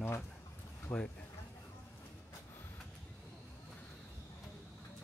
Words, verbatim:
Not quick.